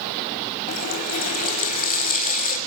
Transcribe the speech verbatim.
(no speech)